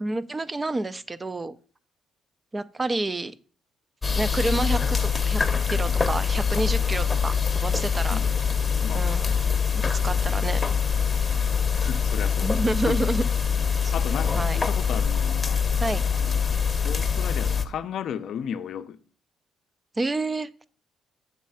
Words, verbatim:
ムキムキなんですけど、やっぱり、ね、車ひゃくとひゃっキロとかひゃくにじゅっキロとか飛ばしてたら、うん、ぶつかったらね。そりゃそうだ。あとなんか聞いたことあるのは、はい、オーストラリアのカンガルーが海を泳ぐ。ええー、